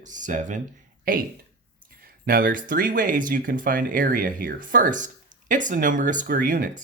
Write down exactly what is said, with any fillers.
seven, eight. Now there's three ways you can find area here. First, it's the number of square units.